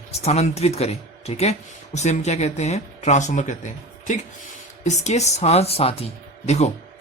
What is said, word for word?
स्थानांतरित करे, ठीक है, उसे हम क्या कहते हैं, ट्रांसफॉर्मर कहते हैं। ठीक, इसके साथ साथ ही देखो